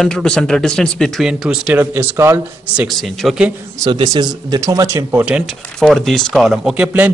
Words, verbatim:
center to center distance between two stirrup is called six inch. Okay, so this is the too much important for this column. Okay, plain